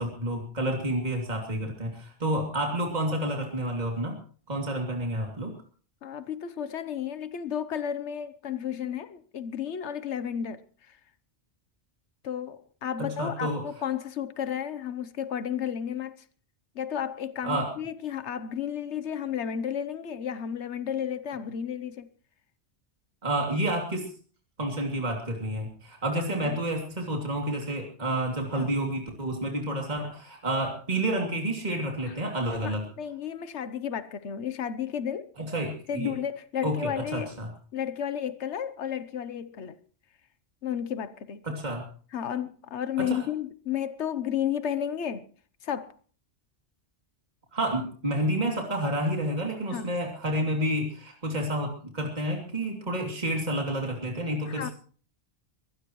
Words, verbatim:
सब लोग colour theme के हिसाब से ही करते हैं। तो आप लोग कौन सा कलर रखने वाले हो अपना? कौन सा रंग पहनेंगे आप लोग? हाँ, अभी तो सोचा नहीं है, लेकिन दो कलर में कंफ्यूजन है, एक ग्रीन और एक लेवेंडर। तो आप अच्छा बताओ तो आपको कौन सा सूट कर रहा है, हम उसके अकॉर्डिंग कर लेंगे मैच। या तो आप एक काम आ, करिए कि हाँ, आप ग्रीन ले लीजिए, हम लेवेंडर ले लेंगे, या हम लेवेंडर ले लेते हैं, आप ग्रीन ले लीजिए। आ, ये आप किस फंक्शन की बात कर रही हैं? अब जैसे मैं तो ऐसे सोच रहा हूँ कि जैसे आ, जब हल्दी होगी तो, तो उसमें भी थोड़ा सा आ, पीले रंग के ही शेड रख लेते हैं अलग हाँ, अलग। नहीं, ये मैं शादी की बात कर रही हूँ, ये शादी के दिन अच्छा से ये दूल्हे, लड़के ओके वाले, अच्छा अच्छा लड़के वाले एक कलर और लड़की वाले एक कलर, मैं उनकी बात कर रही थी। अच्छा हाँ, और और अच्छा। मेहंदी में तो ग्रीन ही पहनेंगे सब। हाँ मेहंदी में सबका हरा ही रहेगा, लेकिन हाँ, उसमें हरे में भी कुछ ऐसा हो, करते हैं कि थोड़े शेड्स अलग अलग रख लेते हैं, नहीं तो फिर हाँ,